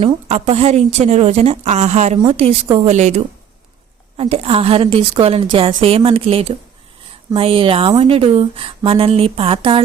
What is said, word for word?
అపహరించిన రోజున ఆహారము తీసుకోవలేదు. అంటే ఆహారం తీసుకోవాలని ధ్యాసే మనకు లేదు. మరి రావణుడు మనల్ని పాతాళ